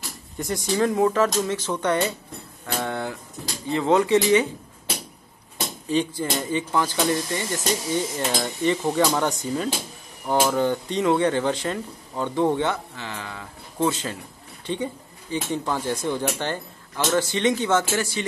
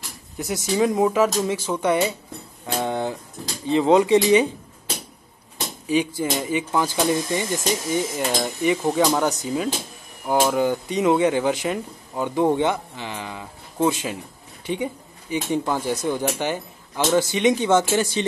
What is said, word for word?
जैसे cement mortar जो mix होता है आ, ये वॉल के लिए एक एक पाँच का ले लेते हैं। जैसे ए, एक हो गया हमारा सीमेंट और तीन हो गया रिवर्सेंट और दो हो गया कोरसेंट, ठीक है। एक तीन पाँच ऐसे हो जाता है। अगर सीलिंग की बात करें, सीलिंग